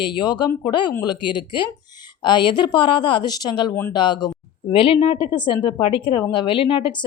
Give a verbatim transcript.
யோகம் கூட உங்களுக்கு இருக்குது. எதிர்பாராத அதிர்ஷ்டங்கள் உண்டாகும். வெளிநாட்டுக்கு சென்று படிக்கிறவங்க வெளிநாட்டுக்கு